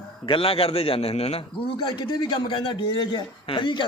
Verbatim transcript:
ਗੱਲਾਂ ਕਰਦੇ ਜਾਂਦੇ ਹੁੰਦੇ ਨਾ ਗੁਰੂ ਘਰ ਕਿਤੇ ਵੀ ਕੰਮ ਕਰਨਾ ਡੇਰੇ 'ਚ ਹਰੀ